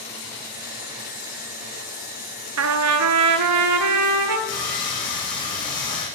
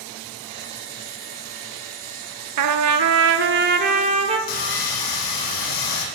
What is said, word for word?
(no speech)